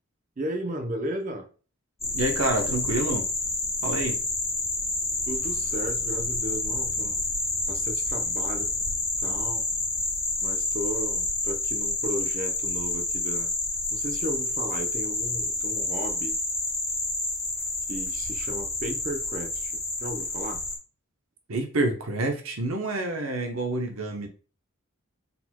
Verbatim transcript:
E aí, mano, beleza? E aí, cara, tranquilo? Fala aí. Tudo certo, graças a Deus, não, tô bastante trabalho, tal, mas tô, tô aqui num projeto novo aqui da, não sei se você já ouviu falar, eu tenho algum, eu tenho um hobby que se chama Papercraft, já ouviu falar? Papercraft não é igual origami.